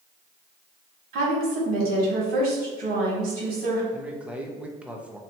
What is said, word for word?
Having submitted her first drawings to Sir and reclay with CloudForm.